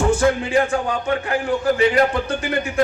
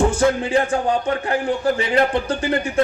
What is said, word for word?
social मीडियाचा वापर काही लोक वेगळ्या पद्धतीने तिथं